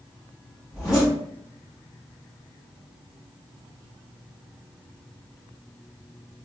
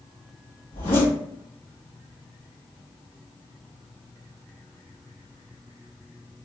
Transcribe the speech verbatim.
(no speech)